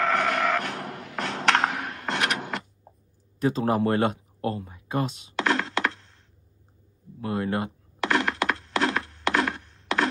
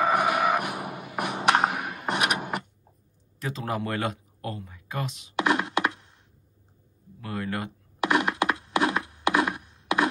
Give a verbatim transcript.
Tiếp tục là mười lượt. Oh my god. mười lượt.